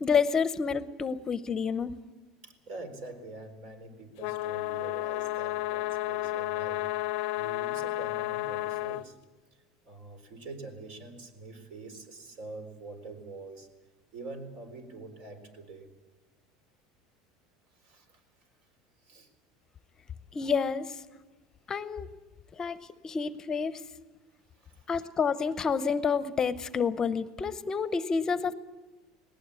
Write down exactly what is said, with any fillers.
Glaciers melt too quickly, you know. Yeah, exactly. And many people don't even realize that once glacier melt, we loosen the amount of resource. Uh, future generations may face serve water wars, even uh, we don't act today. Yes, and like heat waves are causing thousands of deaths globally. Plus, new diseases are